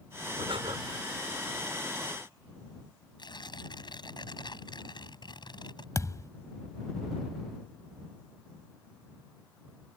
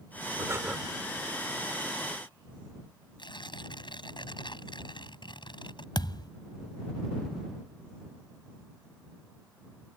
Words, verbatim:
(no speech)